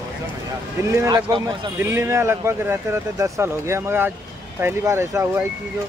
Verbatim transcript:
दिल्ली में लगभग दिल्ली में लगभग रहते रहते दस साल हो गया, मगर आज पहली बार ऐसा हुआ है कि जो